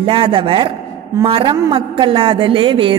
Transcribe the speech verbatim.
இல்லாதவர் மரம் மக்களாதலே வேறு.